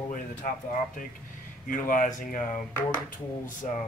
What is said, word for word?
all the way to the top of the optic, utilizing uh, Borga tools. Um,